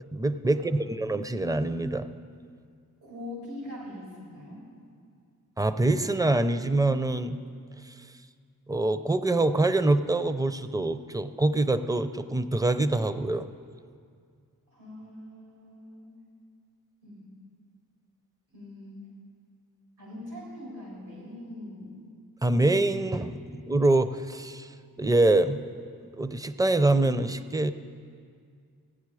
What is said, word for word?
몇, 몇 개 먹는 음식은 아닙니다. 아, 베이스는 아니지만은 어, 고기하고 관련 없다고 볼 수도 없죠. 고기가 또 조금 들어가기도 하고요. 아, 메인으로 예 어디 식당에 가면은 쉽게